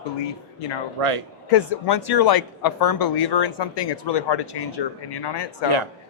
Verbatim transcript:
belief, you know. Right. Because once you're like a firm believer in something, it's really hard to change your opinion on it. So yeah.